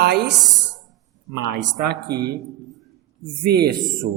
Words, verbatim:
mais, mais está aqui, verso.